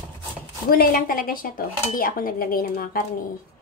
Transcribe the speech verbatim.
Gulay lang talaga siya to. Hindi ako naglagay ng mga karne.